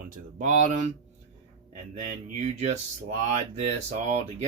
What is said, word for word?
to the bottom, and then you just slide this all together.